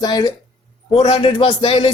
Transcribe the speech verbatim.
four hundred was the